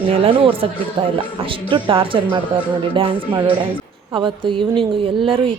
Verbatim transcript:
ನೆಲನೂ ಒರ್ಸೋಕ್ಕೆ ಬಿಡ್ತಾಯಿಲ್ಲ, ಅಷ್ಟು ಟಾರ್ಚರ್ ಮಾಡ್ತಾರೆ ನೋಡಿ ಡ್ಯಾನ್ಸ್ ಮಾಡೋ ಡ್ಯಾನ್ಸ್. ಅವತ್ತು ಈವ್ನಿಂಗು ಎಲ್ಲರೂ ಈ